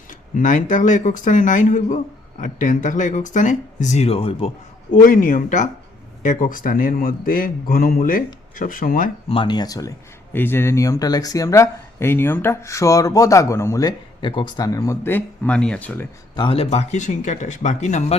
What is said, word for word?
nine থাকলে একক স্থানে নাইন হইব আর টেন থাকলে একক স্থানে জিরো হইব ওই নিয়মটা একক স্থানের মধ্যে ঘনমূলে সব সময় মানিয়া চলে এই যে নিয়মটা লিখছি আমরা এই নিয়মটা সর্বদা ঘনমূলে একক স্থানের মধ্যে মানিয়া চলে তাহলে বাকি সংখ্যাটা বাকি নাম্বার